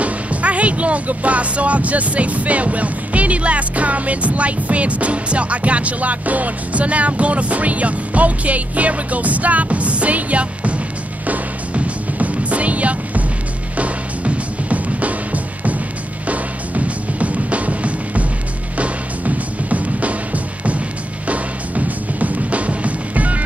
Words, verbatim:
I hate long goodbyes, so I'll just say farewell. Any last comments, like fans do tell, I got you locked on, so now I'm gonna free ya. Okay, here we go, stop, see ya. See ya.